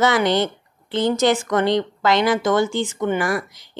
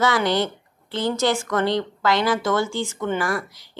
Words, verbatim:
గానే క్లీన్ చేసుకొని పైన తోలు తీసుకున్న